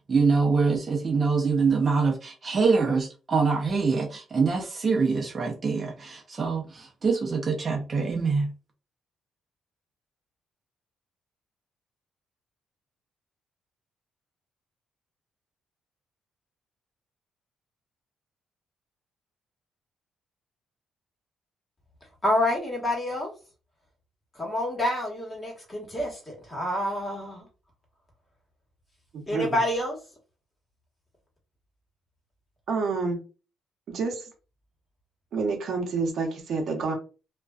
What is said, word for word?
You know, where it says he knows even the amount of hairs on our head. And that's serious right there. So this was a good chapter. Amen. All right, anybody else? Come on down. You're the next contestant. Ah. Anybody else? Um, just when it comes to this, like you said, the God